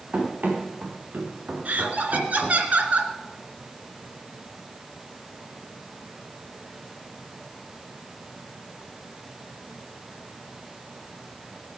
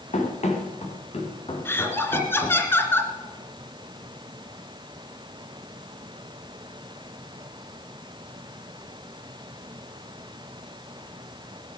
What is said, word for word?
(no speech)